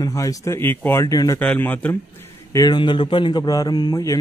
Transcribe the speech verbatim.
మినహాయిస్తే ఈ క్వాలిటీ ఉండే కాయలు మాత్రం ఏడు వందల రూపాయలు ఇంకా ప్రారంభం.